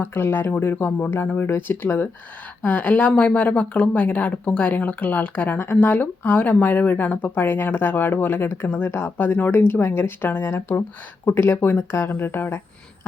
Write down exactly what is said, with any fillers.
മക്കളെല്ലാവരും കൂടി ഒരു കോമ്പൗണ്ടിലാണ് വീട് വെച്ചിട്ടുള്ളത്. എല്ലാ അമ്മായിമാരുടെ മക്കളും ഭയങ്കര അടുപ്പും കാര്യങ്ങളൊക്കെ ഉള്ള ആൾക്കാരാണ്. എന്നാലും ആ ഒരു അമ്മായിയുടെ വീടാണ് ഇപ്പോൾ പഴയ ഞങ്ങളുടെ തറവാട് പോലെ കിടക്കുന്നത് കേട്ടോ. അപ്പോൾ അതിനോട് എനിക്ക് ഭയങ്കര ഇഷ്ടമാണ്. ഞാൻ എപ്പോഴും കുട്ടിയിലെ പോയി നിൽക്കാറുണ്ട് കേട്ടോ അവിടെ.